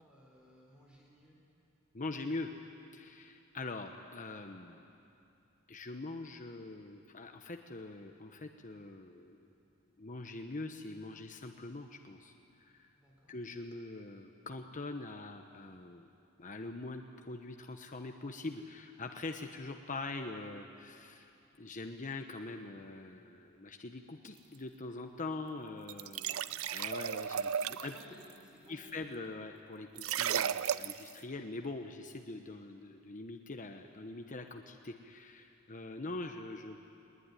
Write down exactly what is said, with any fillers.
Euh, manger mieux. Manger mieux. Alors, euh, je mange... Euh, en fait, euh, en fait euh, manger mieux, c'est manger simplement, je pense. Que je me cantonne à, à, à le moins de produits transformés possible. Après, c'est toujours pareil. Euh, j'aime bien quand même euh, m'acheter des cookies de temps en temps. Euh, ouais, ouais, c'est un petit faible ouais, pour les cookies euh, industriels, mais bon, j'essaie de, de, de, de limiter la, d'en limiter la quantité. Euh, non, je... je